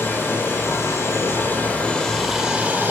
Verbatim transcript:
(no speech)